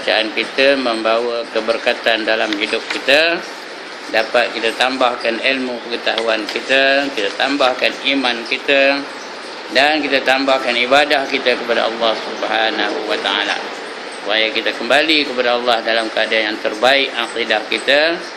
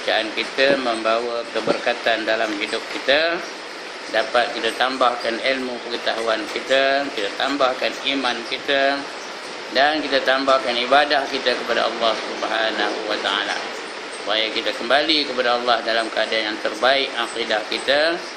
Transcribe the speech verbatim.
Bacaan kita membawa keberkatan dalam hidup kita, dapat kita tambahkan ilmu pengetahuan kita, kita tambahkan iman kita, dan kita tambahkan ibadah kita kepada Allah Subhanahu wa taala. Supaya kita kembali kepada Allah dalam keadaan yang terbaik akidah kita.